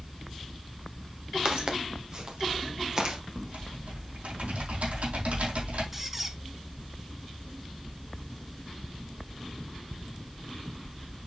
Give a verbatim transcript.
(no speech)